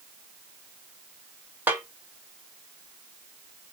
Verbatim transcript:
(no speech)